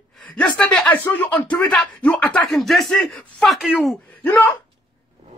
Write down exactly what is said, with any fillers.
Yesterday I saw you on Twitter, you attacking Jesse. Fuck you. You know?